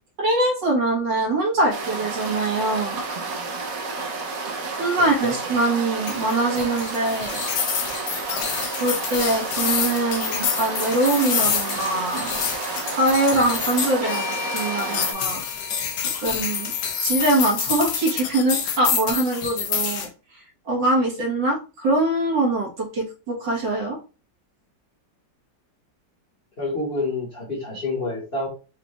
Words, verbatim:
프리랜서면은 혼자 있게 되잖아요. 혼자 있는 시간이 많아지는데 그때 겪는 약간 외로움이라던가 사회랑 단절되는 느낌이라던가 조금 집에만 처박히게 되는, 아 뭐라 하는 거지, 너무 어감이 셌나? 그런 거는 어떻게 극복하셔요? 결국은 자기 자신과의 싸움?